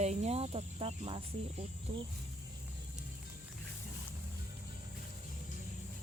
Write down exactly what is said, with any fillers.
Kayaknya tetap masih utuh.